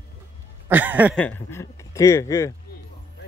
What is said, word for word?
คือคือ